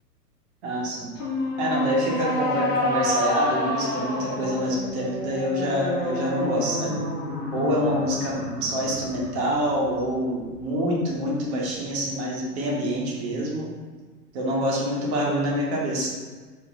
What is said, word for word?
Ah, sim. É, não, daí fica conver- conversaiada ali, mistura muita coisa ao mesmo tempo, daí eu já, eu já não gosto, sabe? Ou é uma música só instrumental, ou muito, muito baixinha, assim, mais bem ambiente mesmo. Eu não gosto de muito barulho na minha cabeça.